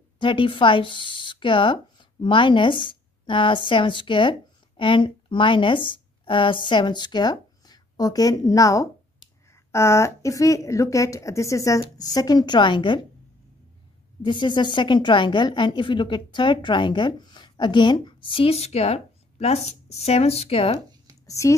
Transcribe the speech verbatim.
thirty-five square minus uh, seven square and minus uh, seven square. Okay, now uh, if we look at, this is a second triangle, this is a second triangle, and if we look at third triangle, again c square plus seven square, c